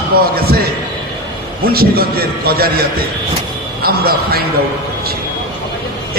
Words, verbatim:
পাওয়া গেছে মুন্সিগঞ্জের গজারিয়াতে, আমরা ফাইন্ড আউট করছি।